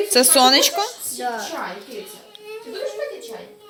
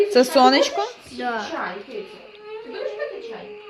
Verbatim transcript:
Це сонечко? Да. Чай, киця. Ти будеш пити чай?